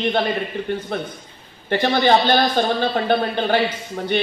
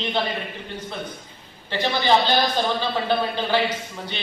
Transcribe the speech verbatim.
आणि directive principles, त्याच्यामध्ये आपल्या सर्वांना फंडामेंटल राईट्स म्हणजे